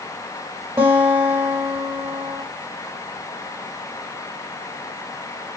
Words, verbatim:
(no speech)